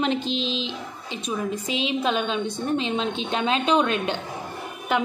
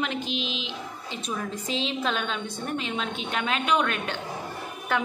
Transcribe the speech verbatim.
మనకి ఇది చూడండి సేమ్ కలర్ కనిపిస్తుంది. నేను మనకి టమాటో రెడ్